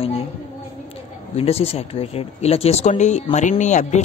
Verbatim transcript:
Windows is activated. ఇలా చేసుకోండి. మరిన్ని అప్డేట్స్